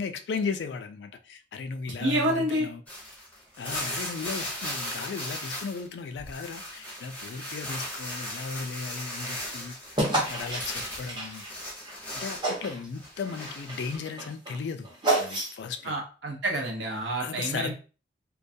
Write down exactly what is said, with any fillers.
Explain చేసేవాడనమాట. "అరే! నువ్వు ఇలా ఏమనండి? వదులుతున్నావు. ఆ! అరే! నువ్వు ఇలా వస్తున్నావు. గాలి ఇలా తీసుకొని వదులుతున్నావు. ఇలా కాదురా. ఇలా పూర్తిగా తీసుకోవాలి. ఇలా వదిలేయాలి" అని చెప్పి వాడలా చెప్పడము. అంటే అప్పట్లో ఎంత మనకి డేంజరస్ అని తెలియదు. అది ఫస్ట్‌లో. ఆ! అంతే గదండీ. ఆ ఒక టైంలో సర్